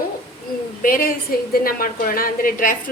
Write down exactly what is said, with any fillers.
ಬೇರೆ ಇದನ್ನು ಮಾಡ್ಕೊಳ್ಳೋಣ, ಅಂದರೆ ಡ್ರೈ ಫ್ರೂಟ್